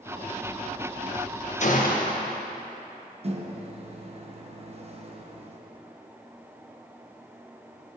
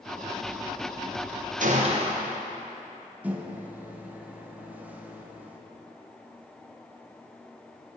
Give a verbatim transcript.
(no speech)